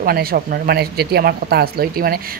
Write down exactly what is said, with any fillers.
মানে স্বপ্ন মানে যেটি আমার কথা আসলো এটি মানে